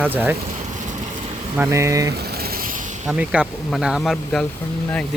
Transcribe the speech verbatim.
যায়, মানে আমি কাপ মানে আমার গার্লফ্রেন্ড নাই